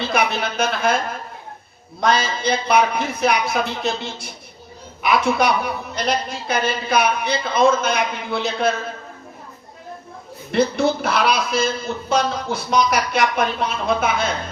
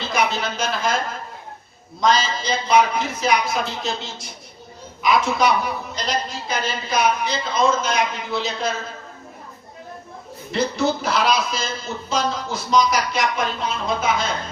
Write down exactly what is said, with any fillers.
का अभिनंदन है। मैं एक बार फिर से आप सभी के बीच आ चुका हूं इलेक्ट्रिक करंट का एक और नया वीडियो लेकर। विद्युत धारा से उत्पन्न ऊष्मा का क्या परिमाण होता है